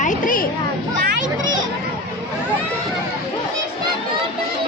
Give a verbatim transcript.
Gayatri Gayatri